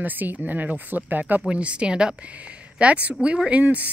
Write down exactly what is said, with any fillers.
the seat and then it'll flip back up when you stand up. That's, we were in